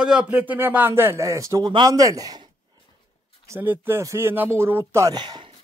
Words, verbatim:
upp lite mer mandel, stor mandel. Sen lite fina morotar.